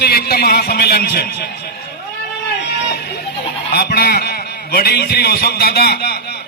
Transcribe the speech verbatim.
એકતા મહાસંમેલન છે. આપણા વડીલ શ્રી અશોક દાદા